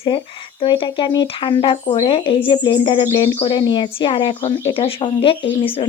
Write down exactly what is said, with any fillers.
তো এটাকে আমি ঠান্ডা করে এই যে ব্লেন্ডারে ব্লেন্ড করে নিয়েছি আর এখন এটার সঙ্গে এই মিশ্রণ